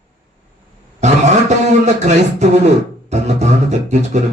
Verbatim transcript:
ఆ మాటలో ఉన్న క్రైస్తవులు తన తాను తగ్గించుకొని